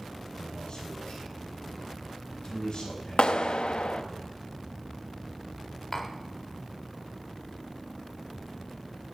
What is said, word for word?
uh, solution through subhandle.